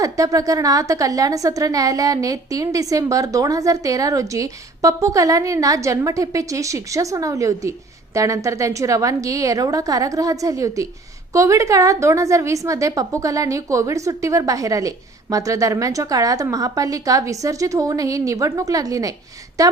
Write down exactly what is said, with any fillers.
हत्या प्रकरणात कल्याण सत्र न्यायालयाने तीन डिसेंबर दोन हजार तेरा रोजी पप्पू कलानींना जन्मठेपेची शिक्षा सुनावली होती। त्यानंतर त्यांची रवानगी येरवडा कारागृहात झाली होती। कोविड काळात दोन हजार वीस मध्ये पप्पू कलानी कोविड सुट्टीवर बाहेर आले, मात्र दरम्यानच्या काळात महापालिका विसर्जित होऊनही निवडणूक लागली नाही।